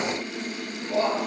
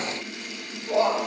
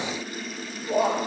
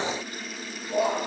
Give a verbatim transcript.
Wow.